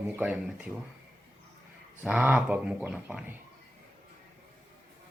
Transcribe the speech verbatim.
મુકાય એમ નથી હો. ઝા પગ મૂકો ને પાણી.